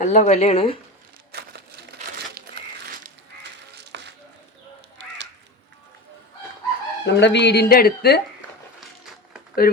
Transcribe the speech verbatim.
നല്ല വിലയാണ്. നമ്മുടെ വീടിൻ്റെ അടുത്ത്